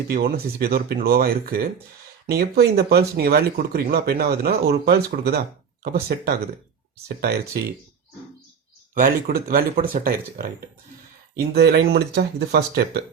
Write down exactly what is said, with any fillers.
CCB ஒன்று CCB ஏதோ ஒரு பின் லோவாக இருக்குது. நீங்கள் எப்போ இந்த பல்ஸ் நீங்கள் வேல்யூ கொடுக்குறீங்களோ அப்போ என்ன ஆகுதுன்னா ஒரு பல்ஸ் கொடுக்குதா, அப்போ செட் ஆகுது, செட் ஆயிடுச்சு, வேல்யூ கொடுத்து வேல்யூ போட்டு செட் ஆயிடுச்சு. ரைட்டு, இந்த லைன் முடிச்சா இது ஃபர்ஸ்ட் ஸ்டெப்பு.